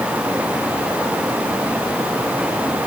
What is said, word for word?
(no speech)